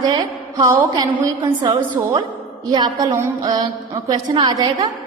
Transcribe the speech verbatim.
How can we conserve soul, ये आपका long question आ जाएगा।